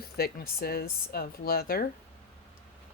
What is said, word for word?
thicknesses of leather.